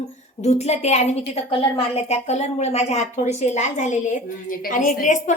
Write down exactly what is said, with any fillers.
धुतलं ते आणि मी तिथं कलर मारले, त्या कलरमुळे माझे हात थोडेसे लाल झालेले आहेत आणि ड्रेस पण